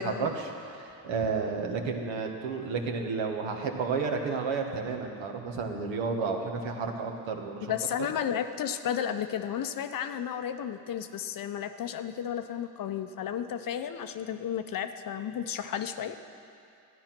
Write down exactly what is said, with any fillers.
ما اتحركش. آه لكن لكن لو هحب اغير اكيد هغير تماما، هروح مثلا للرياضه او حاجه فيها حركه اكتر ونشاط بس انا اكتر. ما لعبتش بادل قبل كده، وانا سمعت عنها انها قريبه من التنس بس ما لعبتهاش قبل كده ولا فاهم القوانين، فلو انت فاهم عشان انت بتقول انك لعبت فممكن تشرحها لي شويه.